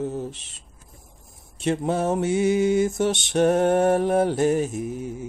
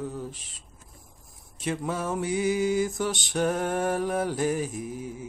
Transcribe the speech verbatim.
Και μα ο μύθος έλα λέει